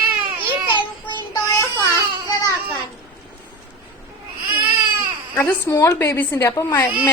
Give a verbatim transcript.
ഈ penguin toy faster ആക്കാൻ. അത് സ്മോൾ ബേബീസിന്റെ. അപ്പൊ